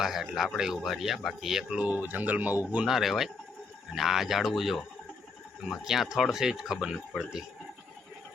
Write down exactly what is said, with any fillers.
એટલે આપણે ઊભા રહ્યા, બાકી એકલું જંગલમાં ઊભું ના રહેવાય. અને આ ઝાડવું જો એમાં ક્યાં થડ છે જ ખબર નથી પડતી.